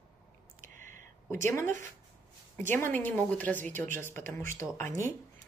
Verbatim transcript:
У демонов демоны не могут развить отжас, потому что они